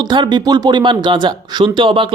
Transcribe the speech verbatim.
উদ্ধার বিপুল পরিমাণ গাঁজা। শুনতে অবাক